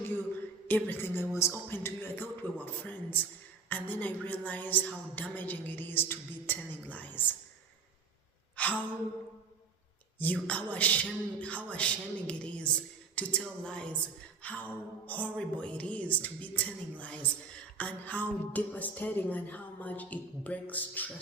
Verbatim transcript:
you everything. I was open to you. I thought we were friends. And then I realized how damaging it is to be telling lies. How you, how ashamed, how ashaming it is to tell lies. How horrible it is to be telling lies. And how devastating and how much it breaks trust.